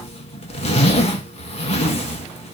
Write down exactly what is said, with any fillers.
(no speech)